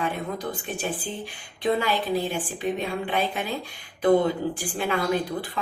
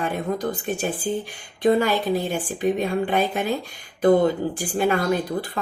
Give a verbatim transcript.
आ रहे हूँ, तो उसके जैसी क्यों ना एक नई रेसिपी भी हम ट्राई करें, तो जिसमें ना हमें दूध